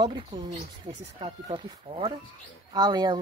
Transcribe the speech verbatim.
Cobre com esse escape aqui fora, a lenha